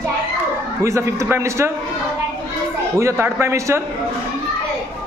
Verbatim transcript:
Who is the fifth Prime Minister? Who is the third Prime Minister?